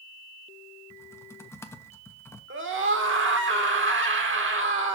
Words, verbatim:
(no speech)